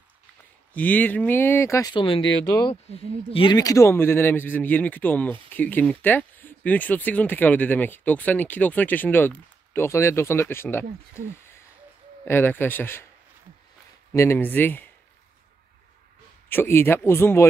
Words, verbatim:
yirmi kaç doğumluyum diyordu? yirmi iki doğumluydu dedemiz bizim. yirmi iki doğumlu kimlikte. bin üç yüz otuz sekiz onu tekrar ödedi demek. doksan iki doksan üç yaşında öldü. doksan yedi doksan dört yaşında. Evet arkadaşlar. Nenemizi çok iyi. Uzun boylu.